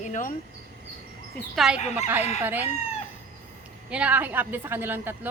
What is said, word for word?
Inom. Si Sky kumakain pa rin. Yan ang aking update sa kanilang tatlo.